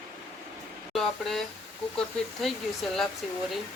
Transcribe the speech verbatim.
આપણે cooker fit થઈ ગયું છે લાપસી ઓરી.